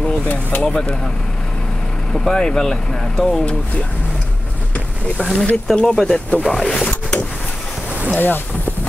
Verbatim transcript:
Luultiin, että lopetetaan päivälle nämä touhut ja eipähän me sitten lopetettukaan. Ja, ja